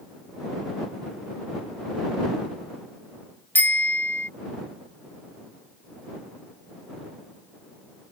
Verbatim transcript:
(no speech)